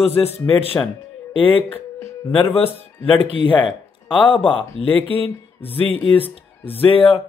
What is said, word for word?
This Mädchen एक nervous लड़की है, aber लेकिन sie ist sehr